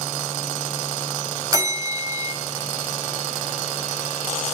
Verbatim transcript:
(no speech)